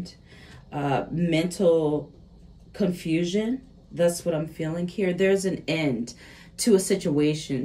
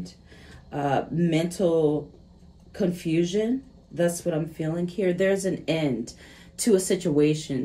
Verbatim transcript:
uh, mental confusion. That's what I'm feeling here. There's an end to a situation.